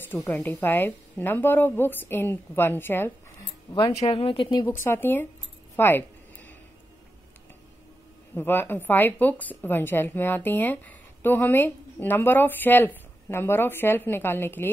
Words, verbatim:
To twenty five. Number of books in one shelf, one shelf में कितनी books आती हैं? Five. Five books one shelf में आती हैं। तो हमें number of shelf number of shelf निकालने के लिए